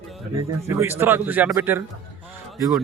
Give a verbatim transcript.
ఇగో ఇస్తరాకులు ఎండబెట్టారు. ఇగో